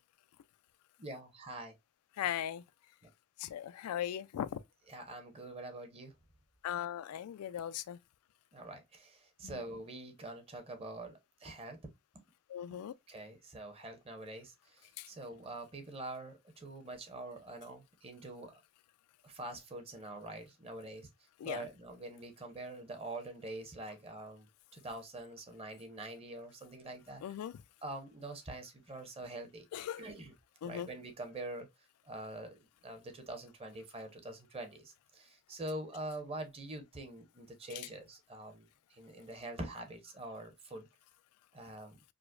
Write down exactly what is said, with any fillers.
Yeah, hi. Hi. Yeah, So, how are you? yeah, I'm good. What about you? Uh, I'm good also. All right. So we gonna talk about health. Mm-hmm. Okay, so health nowadays. So uh, people are too much or you know into fast foods and all right nowadays. Yeah. But you know, when we compare the olden days like um two thousands or nineteen ninety or something like that, Mm-hmm. um those times people are so healthy, right? Mm-hmm. When we compare uh, uh the two thousand twenty-five or two thousand twenties. So, uh, what do you think the changes um, in in the health habits or food? Um,